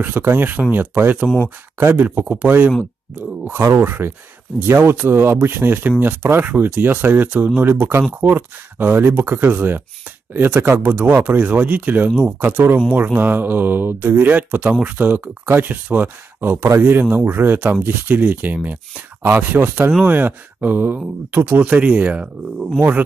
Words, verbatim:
что, конечно, нет. Поэтому кабель покупаем хороший. Я вот обычно, если меня спрашивают, я советую, ну, либо Конкорд, либо ККЗ. Это как бы два производителя, ну, которым можно доверять, потому что качество проверено уже там десятилетиями. А все остальное тут лотерея. Может